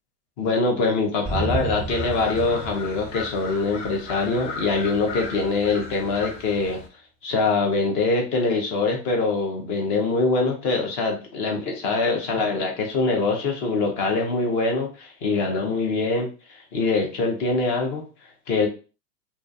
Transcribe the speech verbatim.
Bueno, pues mi papá la verdad tiene varios amigos que son empresarios y hay uno que tiene el tema de que, o sea, vende televisores, pero vende muy buenos, te- o sea, la empresa, o sea, la verdad que su negocio, su local es muy bueno y gana muy bien y de hecho él tiene algo que